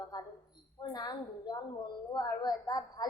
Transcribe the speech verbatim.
মোৰ নাম দুজন বন্ধু আৰু এটা ভাল